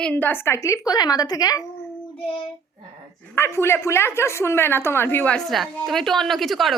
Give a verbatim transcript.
In the sky clip কোথায় মাথা থেকে? আর ফুলে ফুলে আর কেউ শুনবে না তোমার ভিউয়ার্সরা, তুমি একটু অন্য কিছু করো।